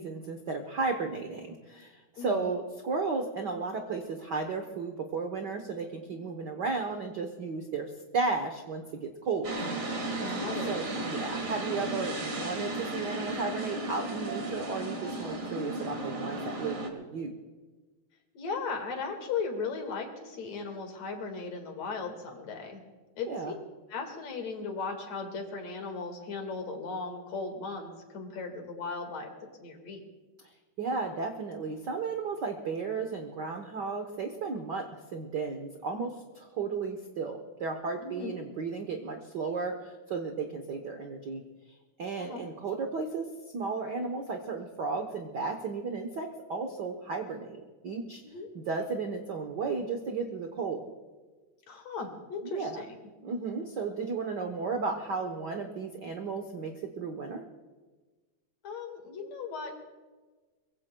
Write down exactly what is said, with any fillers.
instead of hibernating. So squirrels in a lot of places hide their food before winter so they can keep moving around and just use their stash once it gets colder. So yeah, have you ever wanted to see animals hibernate out in nature, or are you just more curious about the ones that live near you? Yeah, I'd actually really like to see animals hibernate in the wild someday. It seems Yeah. fascinating to watch how different animals handle the long, cold months compared to the wildlife that's near me. Yeah, definitely. Some animals like bears and groundhogs, they spend months in dens, almost totally still. Their heartbeat Hmm. and breathing get much slower so that they can save their energy. And Oh, in colder places, smaller animals like certain frogs and bats and even insects also hibernate. Each mhm. does it in its own way just to get through the cold. Huh, Yeah. interesting. hmm So, did you want to know more about how one of these animals makes it through winter? Um, you know what?